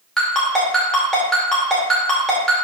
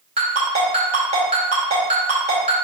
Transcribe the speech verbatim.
(no speech)